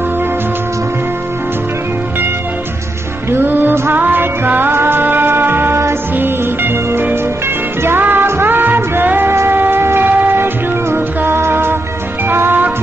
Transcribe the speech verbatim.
Duhai kasihku, jangan berduka.